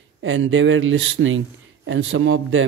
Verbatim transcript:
and they were listening, and some of them